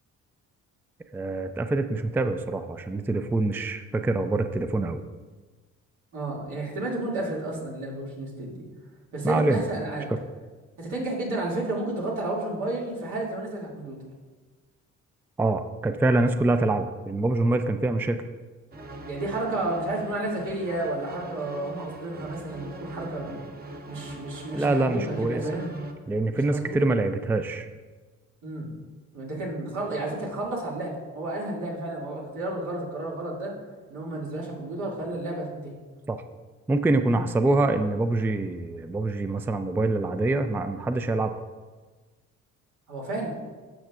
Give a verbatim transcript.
آه، اتقفلت، مش متابع بصراحة عشان دي تليفون، مش فاكر أخبار التليفون أوي. ما علينا، مش فارقة. اه، كانت فعلا الناس كلها تلعبها لأن بابجي موبايل كان فيها مشاكل. لا لا، مش كويسة، لأن في ناس كتير ما لعبتهاش. صح. ممكن يكونوا حسبوها إن بابجي بابجي مثلا موبايل العادية ما ما حدش هيلعبها.